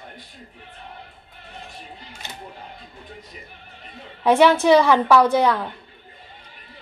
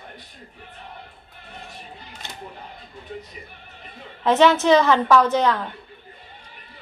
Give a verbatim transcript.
还像吃汉堡这样啊。